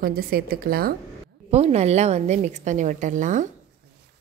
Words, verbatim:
கொஞ்சம் சேர்த்துக்கலாம். இப்போது நல்லா வந்து மிக்ஸ் பண்ணி விட்டுடலாம்.